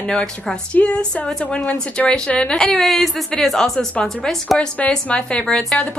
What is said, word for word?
no extra cost to you, so it's a win-win situation. Anyways, this video is also sponsored by Squarespace, my favorites. They are the